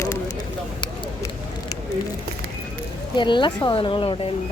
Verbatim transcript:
എല്ലാ സാധനങ്ങളും അവിടെ ഉണ്ട്.